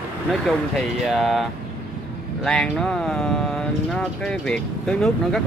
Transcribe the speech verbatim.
Nói chung thì uh, lan nó nó cái việc tưới nước nó rất